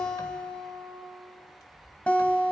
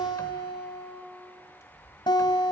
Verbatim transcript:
(no speech)